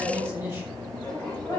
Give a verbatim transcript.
definition.